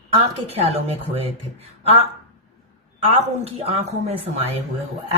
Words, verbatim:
आपके ख्यालों में खोए थे, आ, आप उनकी आंखों में समाये हुए हो।